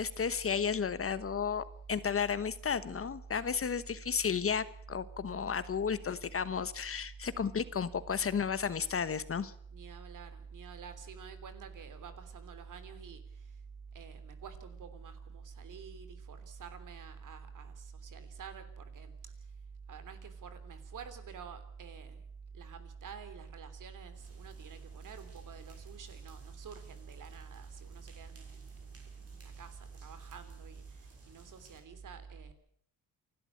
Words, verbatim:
este, si hayas logrado entablar amistad, ¿no? A veces es difícil ya o como adultos, digamos, se complica un poco hacer nuevas amistades, ¿no? Ni hablar, ni hablar. Sí, me doy cuenta que va pasando los años y eh, me cuesta un poco más como salir y forzarme a, a- a socializar, porque, a ver, no es que for- me esfuerzo, pero eh, las amistades y las relaciones uno tiene que poner un poco de lo suyo y no, no surgen de la nada. Si uno se queda en, en- en la casa trabajando y, y no socializa, eh,